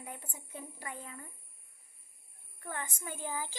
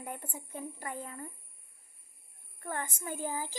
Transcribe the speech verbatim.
ഇപ്പോൾ second try ആണ്. Class മര്യാദയ്ക്ക്